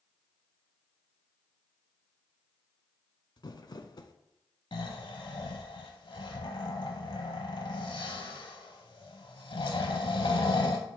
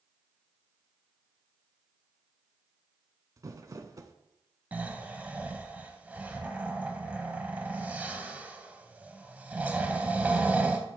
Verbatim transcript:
(no speech)